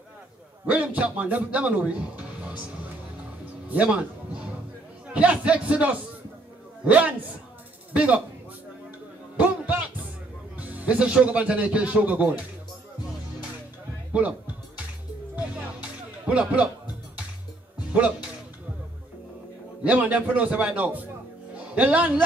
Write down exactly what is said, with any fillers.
William Chapman, never, never know it. Yeah, man. Yes, Exodus. Rance. Big up. Boom box. This is Sugar Bantan, A K Sugar Gold. Pull up. Pull up, pull up. Pull up. Yeah, man, them producer right now. The land.